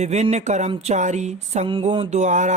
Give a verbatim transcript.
विभिन्न कर्मचारी संघों द्वारा